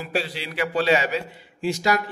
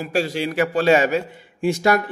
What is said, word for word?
home page আছে ইনকে পলে আইবে ইনস্ট্যান্ট